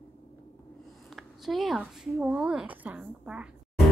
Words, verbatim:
So yeah, see you all next time. Bye.